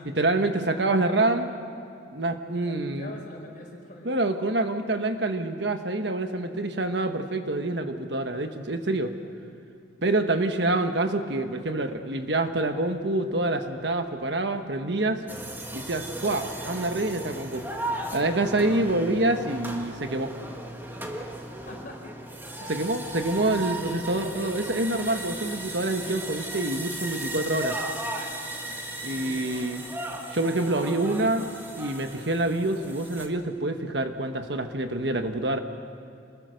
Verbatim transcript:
Literalmente sacabas la RAM, una, un, claro, con una gomita blanca le limpiabas ahí, la ponías a meter y ya andaba perfecto de diez la computadora. De hecho, en serio. Pero también llegaban casos que, por ejemplo, limpiabas toda la compu, todas las sentabas, preparabas, prendías y decías, ¡guau! Anda re bien esta compu. La dejas ahí, volvías y se quemó. Se quemó, se quemó el procesador. Todo. Es, es normal porque son computadoras de tiempo, ¿viste? Y muchos son veinticuatro horas. Y yo, por ejemplo, abrí una y me fijé en la BIOS. Y vos en la BIOS te puedes fijar cuántas horas tiene prendida la computadora.